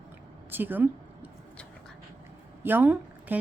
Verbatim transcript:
지금 영